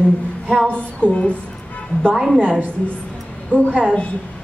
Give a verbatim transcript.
health schools by nurses who have